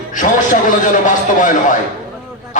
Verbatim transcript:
সমস্যাগুলো যেন বাস্তবায়ন হয়।